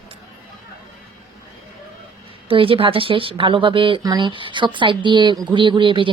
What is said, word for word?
তো এই যে ভাজা শেষ, ভালোভাবে মানে সব সাইড দিয়ে ঘুরিয়ে ঘুরিয়ে ভেজে